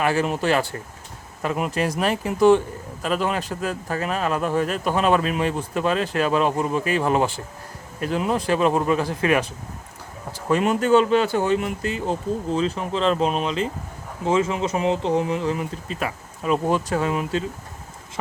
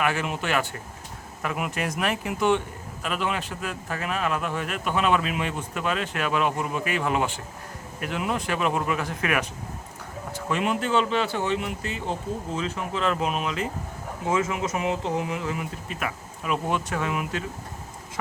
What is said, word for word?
আগের মতোই আছে, তার কোনো চেঞ্জ নাই। কিন্তু তারা যখন একসাথে থাকে না, আলাদা হয়ে যায়, তখন আবার মৃন্ময়ী বুঝতে পারে সে আবার অপূর্বকেই ভালোবাসে, এই জন্য সে আবার অপূর্বের কাছে ফিরে আসে। আচ্ছা, হৈমন্তী গল্পে আছে হৈমন্তী, অপু, গৌরীশঙ্কর আর বনমালী। গৌরীশঙ্কর সম্ভবত হৈমন্তীর পিতা, আর অপু হচ্ছে হৈমন্তীর